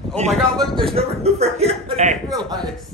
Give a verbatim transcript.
Oh my God, look, there's no roof right here. I didn't hey. realize.